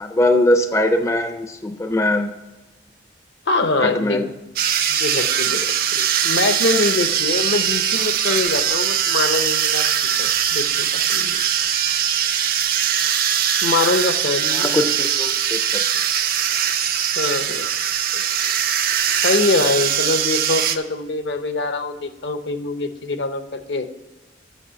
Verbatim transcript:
Marvel, Spider-Man, Superman, हाँ Batman. देख सकते हैं मैट में नहीं देखी है मैं डीसी में कभी जाता हूँ बट मार्वल का देखते हैं मार्वल का फैन कुछ देख सकते हैं सही है भाई चलो देखो अपना तुम भी मैं भी जा रहा हूँ देखता हूँ कोई मूवी अच्छी सी डाउनलोड करके